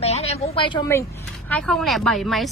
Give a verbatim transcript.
Bé anh em cũng quay cho mình hai không không bảy máy